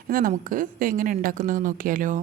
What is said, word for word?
എന്നാൽ നമുക്ക് ഇത് എങ്ങനെ ഉണ്ടാക്കുന്നത് നോക്കിയാലോ.